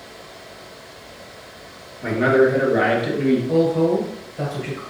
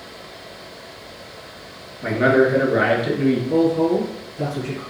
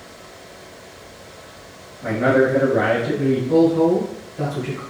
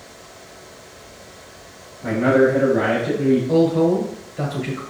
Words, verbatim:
My mother had arrived at Louis Old Hole, that's what you call it.